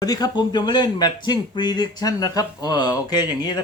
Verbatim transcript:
สวัสดีครับผมจะมาเล่น Matching Prediction นะครับเออโอเคอย่างนี้นะ